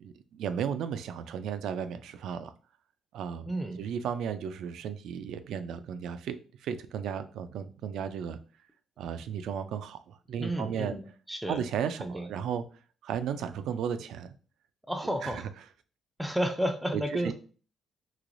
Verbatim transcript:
也没有那么想成天在外面吃饭了。啊，其实嗯。一方面就是身体也变得更加 fit fit 更加更更更加这个，呃，身体状况更好了。另一方面嗯嗯，花的是，钱也少了，然肯定。后还能攒出更多的钱。哦。对，那更这是